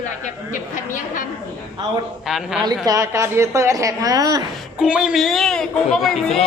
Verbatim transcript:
เราจะเก็บคันนี้ทันเอานาฬิกาการ์ดิเตอร์แท็กมากูไม่มีกูก็ไม่มี